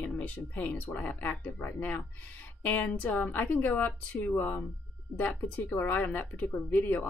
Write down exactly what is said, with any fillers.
Animation Paint is what I have active right now. And um, I can go up to um, that particular item, that particular video